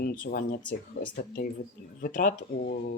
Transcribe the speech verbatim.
фінансування цих статей витрат у